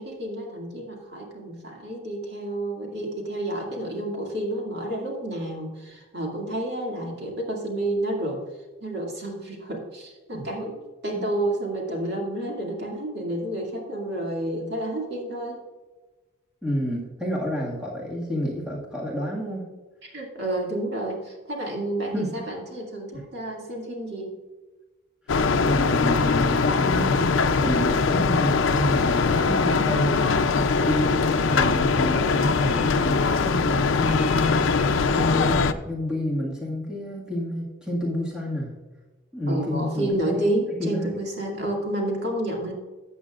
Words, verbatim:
cái phim đó thậm chí mà khỏi cần phải đi theo đi, đi theo dõi cái nội dung của phim nó mở ra lúc nào à, cũng thấy là kiểu cái con zombie nó rụt nó rụt xong rồi nó cắn tay tô xong rồi tùm lum hết rồi nó cắn hết người này người khác xong rồi thế là hết phim thôi. Ừ, thấy rõ ràng khỏi phải suy nghĩ và khỏi phải đoán luôn. Ờ đúng rồi. Thế bạn bạn thì sao, bạn thì thường thích uh, xem phim gì? Zombie thì mình xem cái phim Train to Busan à. Ừ, Ồ, phim, bộ phim nổi tiếng Train to Busan. Ờ mà mình công nhận là